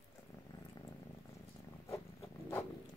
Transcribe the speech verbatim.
(no speech)